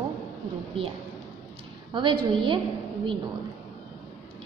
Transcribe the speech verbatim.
રૂપિયા। હવે જોઈએ વિનોદ।